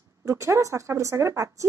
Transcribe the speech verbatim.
ବୃକ୍ଷର ଶାଖା ପ୍ରଶାଖରେ ପାଚି